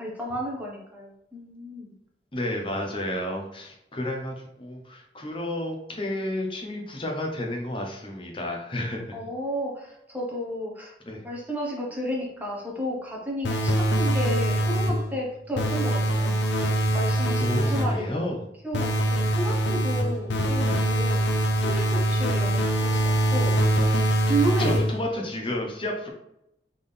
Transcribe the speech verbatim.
발전하는 거니까요. 음. 네, 맞아요. 그래가지고, 그렇게 취미 부자가 되는 것 같습니다. 어, 저도 네. 말씀하신 거 들으니까 저도 가드닝 시작한 게 초등학교 때부터였던 것 같아요. 말씀하신 오, 로즈마리 그래요? 키우는 거. 그리고 토마토도 키우고 초계고추 이런 것도 했었고, 저 궁금해요. 토마토 지금 씨앗